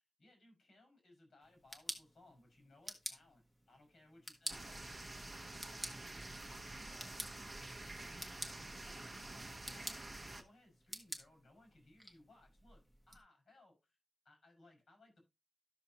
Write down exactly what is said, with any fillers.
Yeah, dude, Kim is a diabolical song, but you know what? Talent. I don't care what you think. Go ahead, scream, girl. No one can hear you. Watch. Look. Ah, hell. I, I like. I like the.